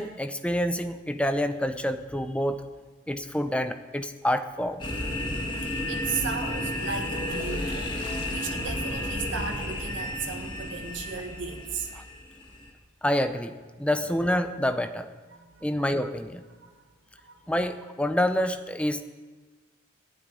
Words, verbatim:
experiencing Italian culture through both its food and its art form. It sounds like a dream. We should definitely start looking at some potential dates. I agree. The sooner the better, in my opinion. My wanderlust is